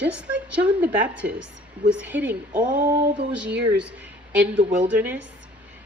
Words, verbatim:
just like John the Baptist was hitting all those years in the wilderness,